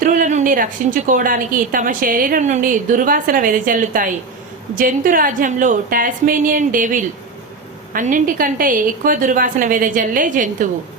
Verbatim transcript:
శత్రువుల నుండి రక్షించుకోవడానికి తమ శరీరం నుండి దుర్వాసన వెదజల్లుతాయి. జంతురాజ్యంలో టాస్మేనియన్ డెవిల్ అన్నింటికంటే ఎక్కువ దుర్వాసన వెదజల్లే జంతువు.